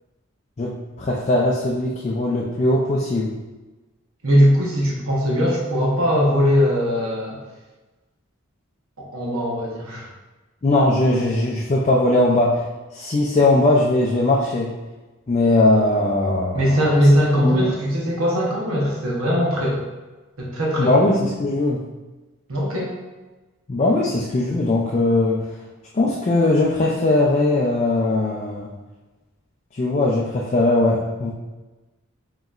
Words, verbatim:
Je préférerais celui qui vole le plus haut possible. Mais du coup, si tu prends celui-là, tu pourras pas voler euh, en en bas, on va dire. Non, je je, je, je veux pas voler en bas. Si c'est en bas, je vais, je vais marcher. Mais euh, Mais, cin- mais cinquante mètres, tu sais, c'est quoi cinquante mètres? C'est vraiment très haut. C'est très très haut. bah oui, c'est ce que je veux. Ok. Bah oui, c'est ce que je veux. Donc, euh, je pense que je préférerais, euh, tu vois, je préférerais, ouais.